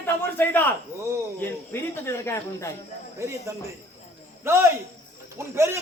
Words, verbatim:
தவறு செய்தால் என் பெரிய தந்தை இதற்காக கொண்டாய். பெரிய தந்தை உன் பெரிய